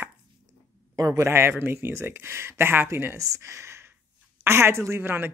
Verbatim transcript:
or would I ever make music? The happiness. I had to leave it on a